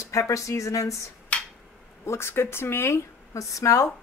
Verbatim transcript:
pepper seasonings. Looks good to me. Let's smell.